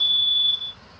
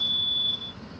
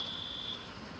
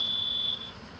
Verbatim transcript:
(no speech)